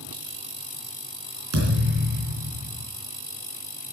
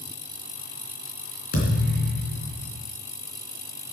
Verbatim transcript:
(no speech)